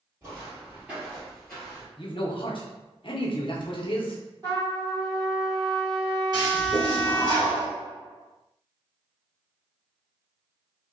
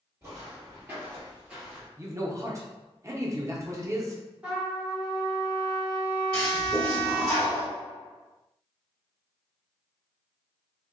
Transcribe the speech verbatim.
You've no heart. Any of you, that's what it is.